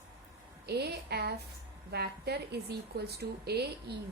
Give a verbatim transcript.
A F vector is equals to A E